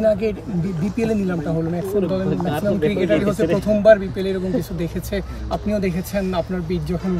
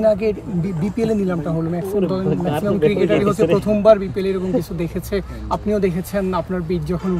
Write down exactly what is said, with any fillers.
আগে বিপিএল এ নিলামটা হলো maximum maximum ক্রিকেটারই হচ্ছে প্রথমবার বিপিএল এরকম কিছু দেখেছে, আপনিও দেখেছেন আপনার বিট যখন